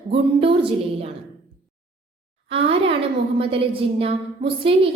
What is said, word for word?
ഗുണ്ടൂർ ജില്ലയിലാണ്. ആരാണ് മുഹമ്മദ് അലി ജിന്ന? മുസ്ലിം ലീഗ്